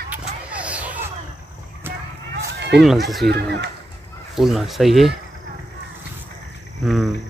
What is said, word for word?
Full ना तस्वीर में फुल ना सही है। हम्म